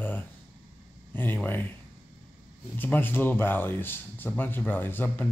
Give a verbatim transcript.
Uh, anyway, it's a bunch of little valleys. It's a bunch of valleys up and